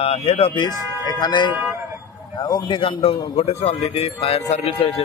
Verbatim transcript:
head office, এখানে অগ্নিকাণ্ড ঘটেছে, অলরেডি ফায়ার সার্ভিস এসে